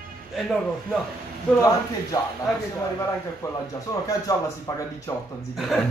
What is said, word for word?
Eh no, no, no. Solo anche gialla, anche possiamo gialla. Arrivare anche a quella gialla, solo che a gialla si paga diciotto anziché